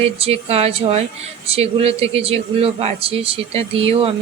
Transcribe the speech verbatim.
যে কাজ হয় সেগুলো থেকে যেগুলো বাঁচে সেটা দিয়েও আমি